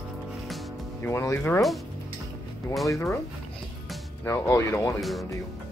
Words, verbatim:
You want to leave the room? You want to leave the room? No? Oh, you don't want to leave the room, do you?